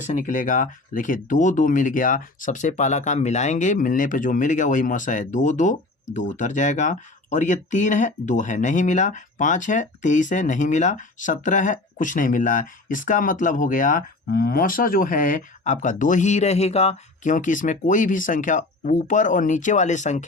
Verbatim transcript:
से निकलेगा, देखिए दो दो मिल गया, सबसे पहला काम मिलाएंगे, मिलने पे जो मिल गया वही मौसा है, दो दो दो उतर जाएगा। और ये तीन है, दो है, नहीं मिला। पाँच है, तेईस है, नहीं मिला। सत्रह है, कुछ नहीं मिल रहा है। इसका मतलब हो गया मौसा जो है आपका दो ही रहेगा, क्योंकि इसमें कोई भी संख्या ऊपर और नीचे वाले संख्या